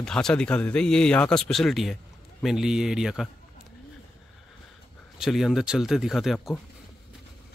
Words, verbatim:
ढांचा दिखा देते हैं। ये यहाँ का स्पेशलिटी है मेनली ये एरिया का। चलिए अंदर चलते दिखाते आपको।